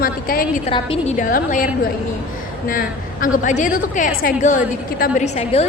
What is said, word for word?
matematika yang diterapin di dalam layer dua ini. Nah, anggap aja itu tuh kayak segel, kita beri segel